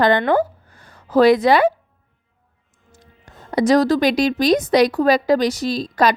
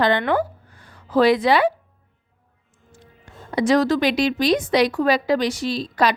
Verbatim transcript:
ছাড়ানো হয়ে যায়। যেহেতু পেটির পিস তাই খুব একটা বেশি কাট